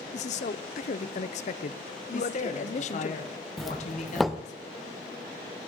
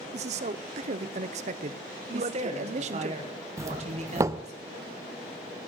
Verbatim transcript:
This is so utterly unexpected. You obtain admission to... Watching the elves.